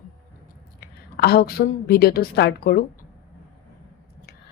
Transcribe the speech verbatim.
আহকচোন ভিডিঅ'টো ষ্টাৰ্ট কৰোঁ।